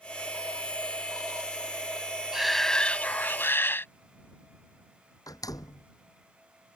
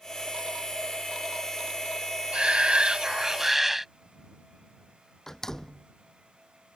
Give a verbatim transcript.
(no speech)